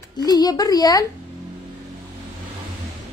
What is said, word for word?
اللي هي بالريال